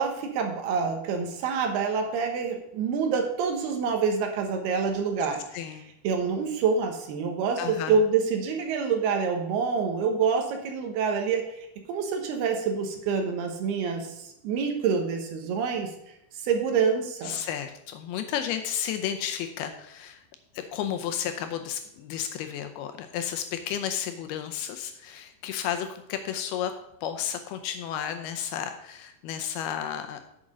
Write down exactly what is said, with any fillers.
ela fica, ah, cansada, ela pega e muda todos os móveis da casa dela de lugar. Sim. Eu não sou assim, eu gosto Aham. eu decidi que aquele lugar é o bom, eu gosto daquele lugar ali, é como se eu estivesse buscando nas minhas micro decisões, segurança. Certo, muita gente se identifica, eh, como você acabou des descrever agora, essas pequenas seguranças que fazem com que a pessoa possa continuar nessa nessa